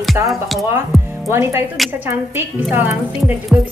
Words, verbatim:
Kita bahwa wanita itu bisa cantik, bisa langsing, dan juga bisa